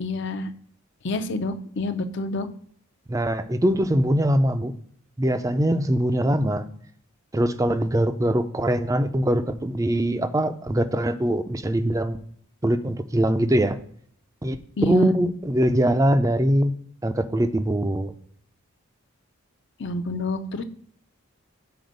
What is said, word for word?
Iya, iya sih dok. Iya betul dok. Nah, itu tuh sembuhnya lama, Bu. Biasanya yang sembuhnya lama, terus kalau digaruk-garuk korengan itu garuk di apa gatalnya tuh bisa dibilang sulit untuk hilang gitu ya. Itu Iya, gejala dari kanker kulit, Ibu. ya ampun dok. Terus